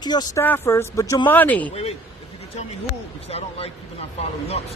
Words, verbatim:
your staffers, but Jumaane. Wait, wait. If you can tell me who, because I don't like people not following up.